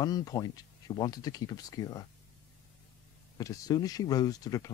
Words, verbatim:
One point she wanted to keep obscure. But as soon as she rose to reply,